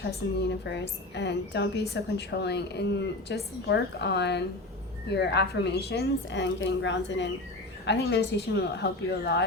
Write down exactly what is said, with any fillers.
trust in the universe, and don't be so controlling, and just work on your affirmations and getting grounded in. I think meditation will help you a lot.